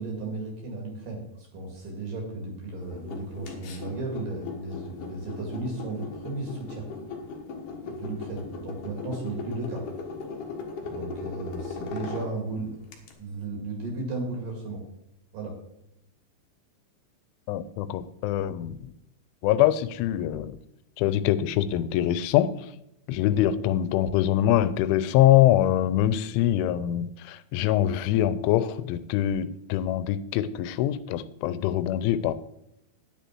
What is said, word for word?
l'aide américaine à l'Ukraine, parce qu'on sait déjà que depuis le déclenchement de la guerre, les, les, les États-Unis sont le premier soutien de l'Ukraine. Donc maintenant, ce n'est plus le cas. Donc euh, c'est déjà un boule, le, le début d'un bouleversement. Voilà. Ah, d'accord. Euh, voilà, si tu, euh, tu as dit quelque chose d'intéressant, je vais dire ton, ton raisonnement est intéressant, euh, même si euh, j'ai envie encore de te demander quelque chose, parce que bah, je dois rebondir par